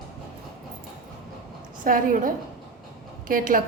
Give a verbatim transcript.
சாரியோட கேட்லாக்